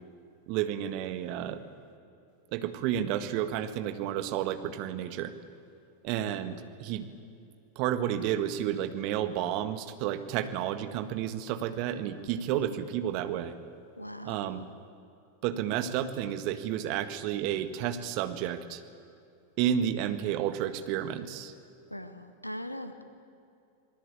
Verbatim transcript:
living in a uh, like a pre-industrial kind of thing, like he wanted a solid like return to nature. And he part of what he did was he would like mail bombs to like technology companies and stuff like that, and he, he killed a few people that way. Um, but the messed up thing is that he was actually a test subject in the M K Ultra experiments.